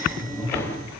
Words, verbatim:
(no speech)